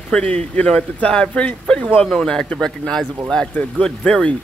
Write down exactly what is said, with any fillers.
pretty, you know, at the time, pretty, pretty well-known actor, recognizable actor, good, very